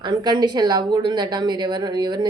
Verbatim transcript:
Unconditional love కూడా ఉందట. మీరు ఎవరు ఎవరిని